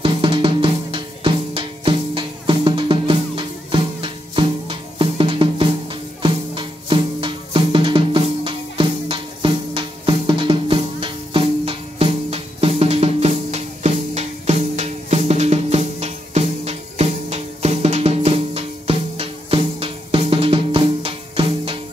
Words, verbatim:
(no speech)